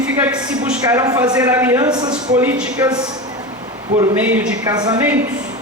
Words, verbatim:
significa que se buscarão fazer alianças políticas por meio de casamentos.